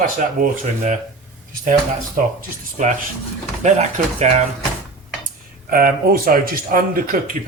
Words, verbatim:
Splash that water in there, just to help that stock, just a splash. Let that cook down. Um, also, just undercook your